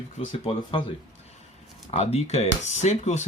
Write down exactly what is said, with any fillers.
que você pode fazer. A dica é, sempre que você